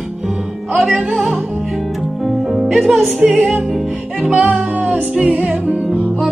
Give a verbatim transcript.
of your God. It must be him, it must be him.